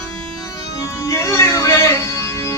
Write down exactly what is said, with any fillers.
ಎಲ್ಲಿರುವೆ